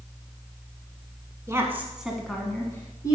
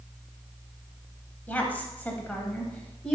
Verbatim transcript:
Yes, said the gardener.